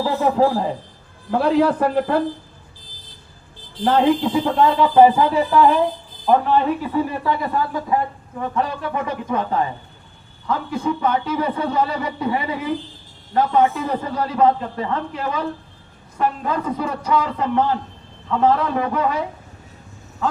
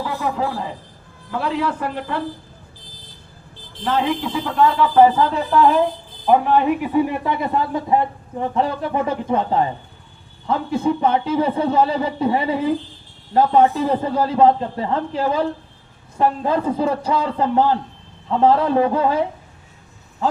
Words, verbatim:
लोगों का फोन है, मगर यह संगठन ना ही किसी प्रकार का पैसा देता है और ना ही किसी नेता के साथ में खड़े होकर फोटो खिंचवाता है। हम किसी पार्टी बेसिस वाले व्यक्ति हैं नहीं, ना पार्टी बेसिस वाली बात करते हैं। हम केवल संघर्ष, सुरक्षा और सम्मान हमारा लोगो है।